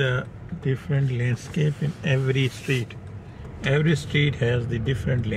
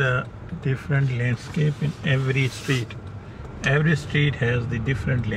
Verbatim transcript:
The different landscape in every street. Every street has the different landscape.